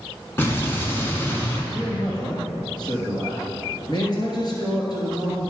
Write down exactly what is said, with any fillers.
Said the lad. May touches go up to the top of